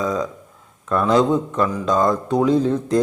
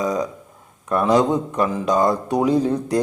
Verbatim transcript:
கனவு கண்டால் தொழிலில்